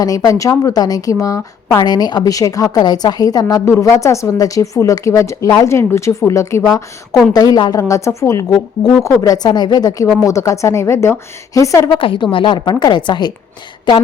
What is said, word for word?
आणि पंचामृताने किंवा पाण्याने अभिषेक हा करायचा आहे। त्यांना दुर्वा जास्वंदाची फुलं किंवा लाल झेंडूची फुलं किंवा कोणत्याही लाल रंगाचं फूल, गुळ खोबऱ्याचा नैवेद्य किंवा मोदकाचा नैवेद्य हे सर्व काही तुम्हाला अर्पण करायचं आहे। त्या